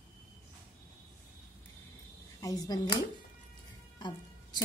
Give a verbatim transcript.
Ice बन गई। अब